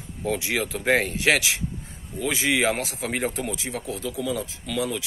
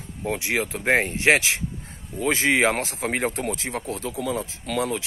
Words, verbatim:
Bom dia, tudo bem? Gente, hoje a nossa família automotiva acordou com uma notícia